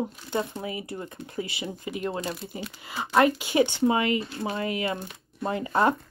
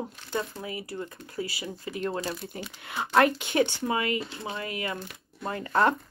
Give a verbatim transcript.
definitely do a completion video and everything. I kit my my um mine up